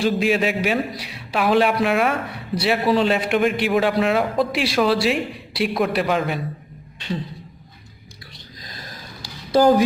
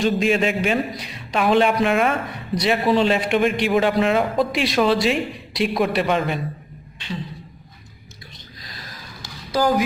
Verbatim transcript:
মনোযোগ দিয়ে দেখবেন তাহলে আপনারা যে কোনো ল্যাপটপের কিবোর্ড আপনারা অতি সহজেই ঠিক করতে পারবেন। তো